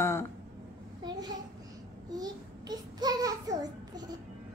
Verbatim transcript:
हाँ। ये किस तरह सोचते हैं?